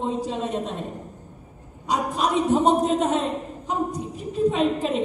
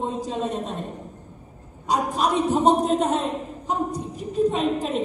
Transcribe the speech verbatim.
कोई चला जाता है और खाली धमक देता है हम फिफ्टी फाइव करेंगे।